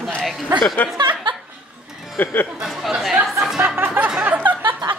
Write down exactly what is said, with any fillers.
Leg. It's called legs.